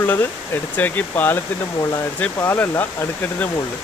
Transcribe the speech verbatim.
ഉള്ളത് എടച്ചാക്കി പാലത്തിൻ്റെ മുകളിലാണ്. എടച്ചാക്കി പാലമല്ല, അണക്കെട്ടിൻ്റെ മുകളിൽ.